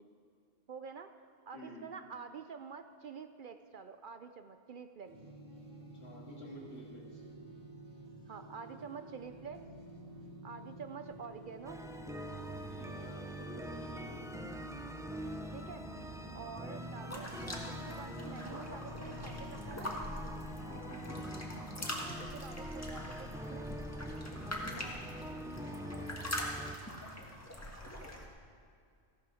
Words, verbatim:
हो गया ना। अब इसमें ना हम्म। आधी चम्मच चिली फ्लेक्स डालो, आधी चम्मच चिली फ्लेक्स। अच्छा, आधी चम्मच चिली फ्लेक्स। हाँ, आधी चम्मच चिली फ्लेक्स, आधी चम्मच ऑरिगेनो। ठीक है, आधी चम्मच चिली फ्लेक्स। ठीक है। और डालो इसमें खुशबू वाली मैगी मसाले का जो पैकेट रखा है ना, उसे डालो छोटे छोटे टुकड़े।